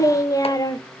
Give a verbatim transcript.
Bilmiyorum.